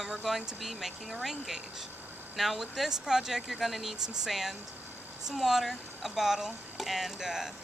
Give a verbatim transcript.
and we're going to be making a rain gauge. Now with this project you're going to need some sand, some water, a bottle, and uh,